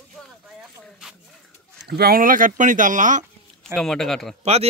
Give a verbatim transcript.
இப்போ அவங்களெல்லாம் கட் பண்ணி தரலாம். மட்டும் காட்டுறேன் பாத்தியா.